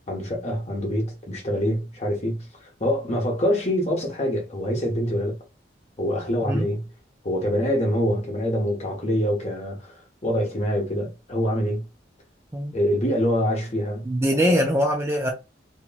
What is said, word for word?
عنده شقه، عنده بيت، بيشتغل ايه، مش عارف ايه. ما هو ما فكرش في ابسط حاجه، هو هيسعد بنتي ولا لا؟ هو اخلاقه عامله مم. ايه؟ هو كبني ادم، هو كبني ادم وكعقليه وكوضع اجتماعي وكده، هو عامل ايه؟ البيئه اللي هو عايش فيها. دينيا هو عامل ايه؟